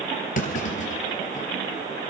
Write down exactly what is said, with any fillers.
(no speech)